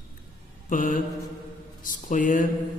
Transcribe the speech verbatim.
per square